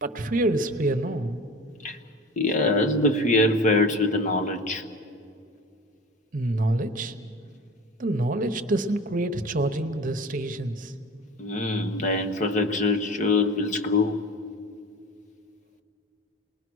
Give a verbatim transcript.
But fear is fear, no? Yes, the fear fades with the knowledge. Knowledge? The knowledge doesn't create charging the stations. Mm, the infrastructure will screw.